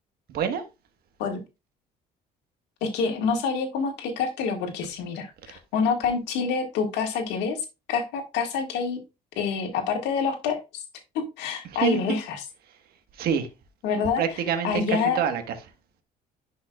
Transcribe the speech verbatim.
Bueno, Pod- Es que no sabría cómo explicártelo, porque si mira, uno acá en Chile, tu casa que ves, casa, casa que hay, eh, aparte de los perros, hay rejas, sí, ¿verdad? prácticamente en casi toda Allá, la casa.